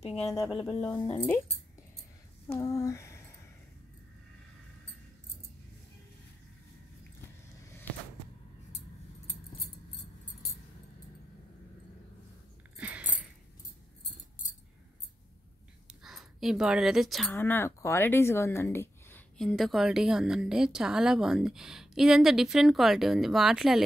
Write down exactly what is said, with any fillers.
Shipping అనేది అవైలబుల్లో ఉందండి. ఈ బార్డర్ అయితే చాలా క్వాలిటీస్గా ఉందండి. ఎంత క్వాలిటీగా ఉందంటే చాలా బాగుంది. ఇదంతా డిఫరెంట్ క్వాలిటీ ఉంది, వాటిలా